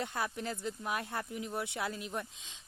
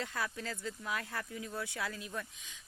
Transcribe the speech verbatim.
happiness with my happy universe Shalini one.